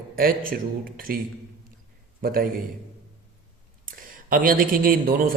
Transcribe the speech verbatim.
H root three बताई गई है। अब यहाँ देखेंगे इन दोनों